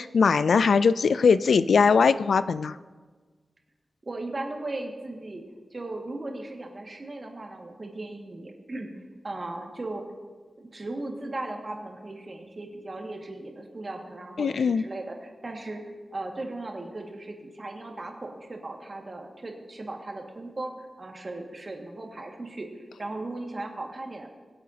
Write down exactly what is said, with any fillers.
买呢，还是就自己可以自己 D I Y 一个花盆呢？我一般都会自己就如果你是养在室内的话呢，我会建议你，呃，就植物自带的花盆可以选一些比较劣质一点的塑料盆啊，或者是之嗯嗯。类的。但是，呃，最重要的一个就是底下一定要打孔，确保它的确确保它的通风啊，水水能够排出去。然后，如果你想要好看点